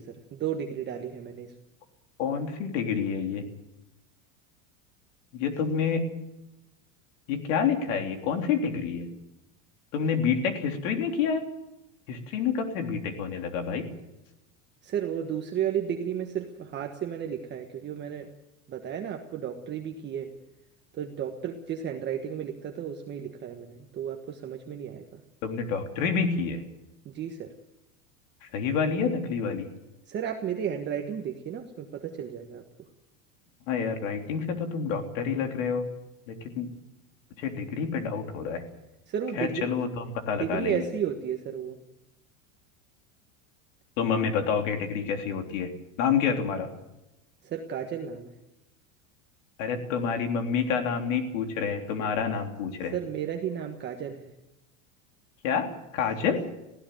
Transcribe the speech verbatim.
Sir दो degree डाली है मैंने इसमें। कौन सी डिग्री है ये ये तुमने ये क्या लिखा है? ये कौन सी डिग्री है? तुमने बीटेक हिस्ट्री में किया है? हिस्ट्री में कब से बीटेक होने लगा भाई? सर वो दूसरी वाली डिग्री में सिर्फ हाथ से मैंने लिखा है, क्योंकि वो मैंने बताया ना आपको डॉक्टरी भी की है, तो डॉक्टर जिस हैंडराइटिंग में लिखता था उसमें ही लिखा है मैंने, तो आपको समझ में नहीं आएगा। तुमने डॉक्टरी भी की है? जी सर। सही वाली है नकली वाली? सर आप मेरी हैंडराइटिंग देखिए ना, उसमें पता चल जाएगा आपको। हाँ यार, राइटिंग से तो तुम डॉक्टर ही लग रहे हो, लेकिन मुझे डिग्री पे डाउट हो रहा है। सर वो खैर चलो, वो तो पता लगा लेंगे। डिग्री ऐसी होती है सर वो। तुम हमें बताओगे डिग्री कैसी होती है? नाम क्या है तुम्हारा? सर काजल नाम है। अरे तुम्हारी मम्मी का नाम नहीं पूछ रहे हैं, तुम्हारा नाम पूछ रहे हैं। सर मेरा ही नाम काजल है। क्या काजल?